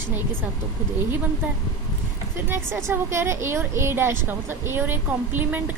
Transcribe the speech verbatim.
नहीं के साथ, तो खुद ए ही बनता है। फिर नेक्स्ट, अच्छा वो कह रहे हैं ए और ए डैश का मतलब ए और ए कॉम्प्लीमेंट